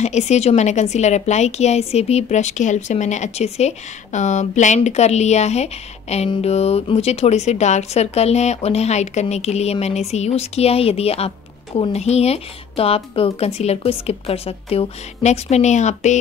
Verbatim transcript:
इसे जो मैंने कंसीलर अप्लाई किया है इसे भी ब्रश की हेल्प से मैंने अच्छे से ब्लेंड कर लिया है। एंड मुझे थोड़े से डार्क सर्कल हैं, उन्हें हाइड करने के लिए मैंने इसे यूज़ किया है। यदि आपको नहीं है तो आप कंसीलर को स्किप कर सकते हो। नेक्स्ट मैंने यहाँ पे